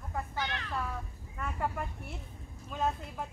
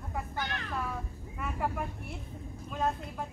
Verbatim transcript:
Bukas para sa mga kapatid mula sa iba't